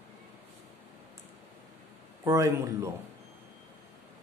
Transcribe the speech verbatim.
ক্রয় মূল্য